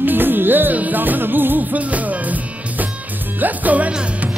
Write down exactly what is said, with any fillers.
Yes, I'm in the mood for love. Let's go right now.